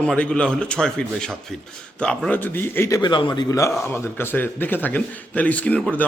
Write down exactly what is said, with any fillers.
আলমারিগুলো হলো ছয় feet by সাত ফিট। তো আপনারা যদি এই টাইপের আলমারিগুলো আমাদের কাছে দেখে থাকেন তাহলে স্ক্রিনের উপরে